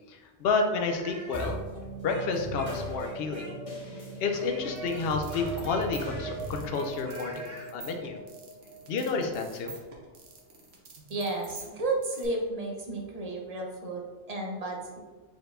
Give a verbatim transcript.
But when I sleep well, breakfast comes more appealing. It's interesting how sleep quality con- controls your morning uh, menu. Do you notice that too? Yes, good sleep makes me crave real food and bad sleep.